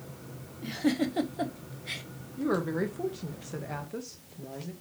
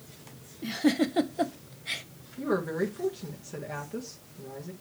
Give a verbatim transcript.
You are very fortunate, said Athos, rising.